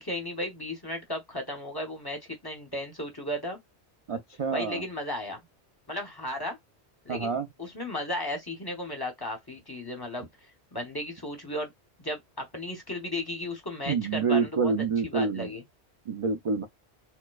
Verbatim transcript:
देखा ही नहीं भाई, बीस मिनट कब खत्म होगा, वो मैच कितना इंटेंस हो चुका था अच्छा भाई। लेकिन मजा आया, मतलब हारा लेकिन हाँ उसमें मजा आया, सीखने को मिला काफी चीजें, मतलब बंदे की सोच भी, और जब अपनी स्किल भी देखी कि उसको मैच कर पा रहे हैं तो बिल्कुल बहुत अच्छी बात बिल्कुल लगी। बिल्कुल